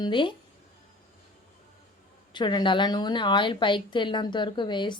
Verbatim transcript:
ఉంది చూడండి. అలా నూనె ఆయిల్ పైకి తేలినంత వరకు వేసి